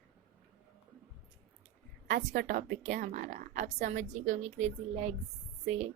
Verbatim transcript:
आज का टॉपिक है हमारा, आप समझ ही गए क्रेजी लेग्स से